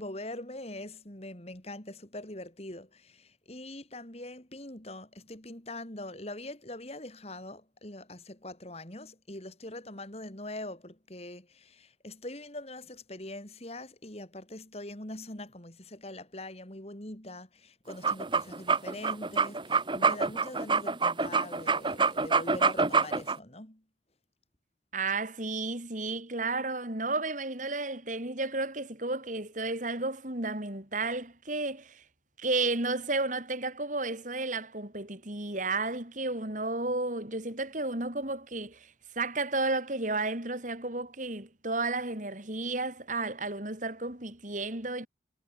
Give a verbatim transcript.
moverme es, me, me encanta, es súper divertido. Y también pinto, estoy pintando, lo había, lo había dejado lo- hace cuatro años y lo estoy retomando de nuevo porque estoy viviendo nuevas experiencias y aparte estoy en una zona, como dice, cerca de la playa, muy bonita, conociendo paisajes diferentes y me da muchas ganas de pintar, de, de volver a retomar eso, ¿no? Ah, sí, sí, claro. No, me imagino lo del tenis. Yo creo que sí, como que esto es algo fundamental que, que no sé, uno tenga como eso de la competitividad y que uno, yo siento que uno como que saca todo lo que lleva adentro, o sea, como que todas las energías al, al uno estar compitiendo.